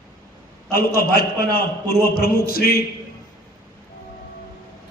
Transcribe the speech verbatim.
તાલુકા ભાજપાના પૂર્વ પ્રમુખ શ્રી